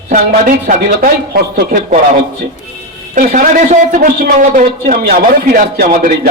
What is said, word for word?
সাংবাদিক স্বাধীনতায় হস্তক্ষেপ করা হচ্ছে। তাহলে সারা দেশে হচ্ছে, পশ্চিমবাংলাতে হচ্ছে। আমি আবারও ফিরে আসছি আমাদের এই